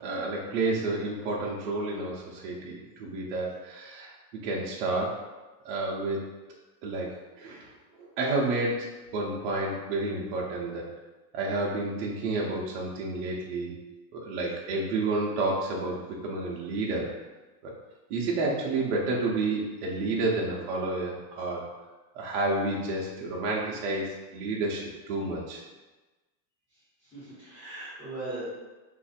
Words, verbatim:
uh, like plays an important role in our society. To be that, we can start uh, with, like, I have made one point very important, that I have been thinking about something lately. Like, everyone talks about becoming a leader, but is it actually better to be a leader than a follower, or have we just romanticized leadership too much? Well,